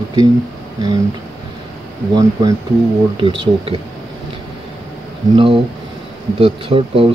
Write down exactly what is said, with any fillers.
and one point two volt, it's okay. Now the third power